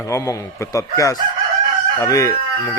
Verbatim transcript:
ngomong betot gas, tapi mungkin